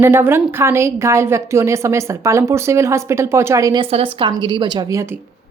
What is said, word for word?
નવરંગ ખાને ઘાયલ વ્યક્તિઓને સમયસર પાલનપુર સિવિલ હોસ્પિટલ પહોંચાડીને સરસ કામગીરી બજાવી હતી.